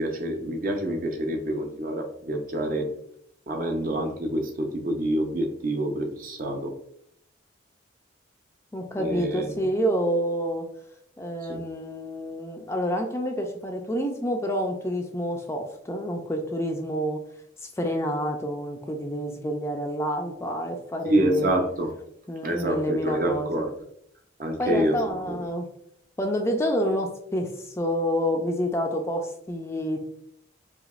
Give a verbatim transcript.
piace, mi piace, mi piacerebbe continuare a viaggiare avendo anche questo tipo di obiettivo prefissato. Ho capito, E- sì, io sì, ehm, allora anche a me piace fare turismo, però un turismo soft, non quel turismo sfrenato in cui ti devi svegliare all'alba e sì, fare esatto, mm, esatto, mi trovi millemila cose. d'accordo. Poi Anche in io sono così. realtà quando ho viaggiato non ho spesso visitato posti